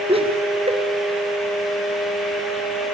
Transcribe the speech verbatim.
(no speech)